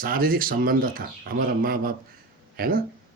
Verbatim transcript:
शारीरिक संबंध था, हमारा माँ बाप है ना,